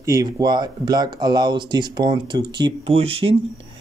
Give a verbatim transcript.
if white, black allows this pawn to keep pushing,